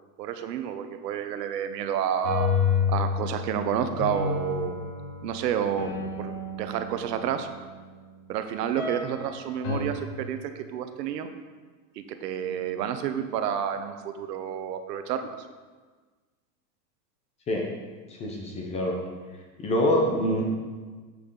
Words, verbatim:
Por eso mismo, porque puede que le dé miedo a, a cosas que no conozca o, no sé, o por dejar cosas atrás. Pero al final lo que dejas atrás son memorias, experiencias que tú has tenido y que te van a servir para en un futuro aprovecharlas. Sí, sí, sí, sí, claro. Y luego,